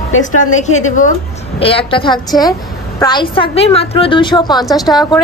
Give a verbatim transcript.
Next one দেখিয়ে দেবো, এই একটা থাকছে, প্রাইস থাকবে মাত্র দুশো পঞ্চাশ টাকা করে।